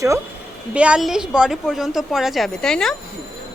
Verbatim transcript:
বিয়াল্লিশ বডি পর্যন্ত পরা যাবে, তাই না?